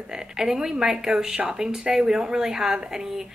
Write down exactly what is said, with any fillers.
with it. I think we might go shopping today. We don't really have any